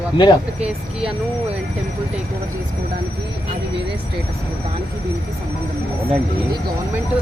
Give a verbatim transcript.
కేసుకి అను temple take over చేసుకోవడానికి అది వేరే స్టేటస్, దానికి దీనికి సంబంధం లేదు. గవర్నమెంట్